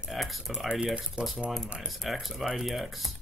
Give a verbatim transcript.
x of I D x plus one minus x of I D x